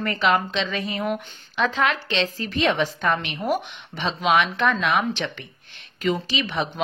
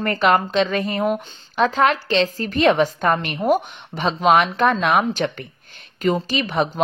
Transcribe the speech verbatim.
में काम कर रहे हों अर्थात कैसी भी अवस्था में हो, भगवान का नाम जपें, क्योंकि भगवान